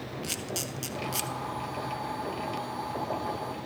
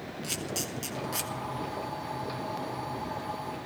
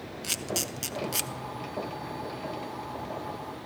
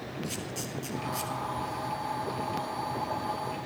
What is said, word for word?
(no speech)